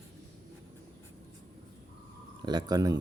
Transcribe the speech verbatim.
แล้วก็หนึ่ง